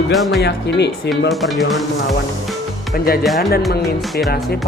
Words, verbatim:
juga meyakini simbol perjuangan melawan penjajahan dan menginspirasi